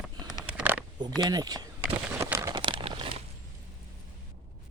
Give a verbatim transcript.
organic.